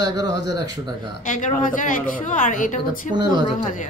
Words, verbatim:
এগারো হাজার একশো টাকা, এগারো হাজার একশো, আর এটা হচ্ছে পনেরো হাজার।